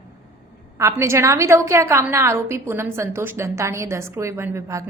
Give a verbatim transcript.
આપને જણાવી દઉં કે આ કામના આરોપી પૂનમ સંતોષ દંતાણીએ દસક્રોએ વન વિભાગ